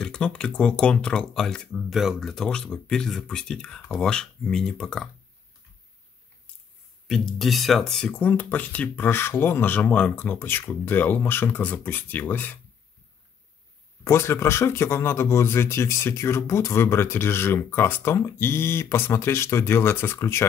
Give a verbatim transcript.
три кнопки контрол альт дел для того, чтобы перезапустить ваш мини-ПК. пятьдесят секунд почти прошло. Нажимаем кнопочку дел. Машинка запустилась. После прошивки вам надо будет зайти в Secure Boot, выбрать режим Custom и посмотреть, что делается с ключами.